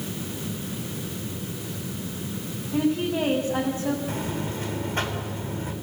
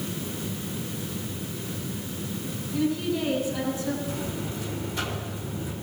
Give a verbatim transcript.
In a few days, I will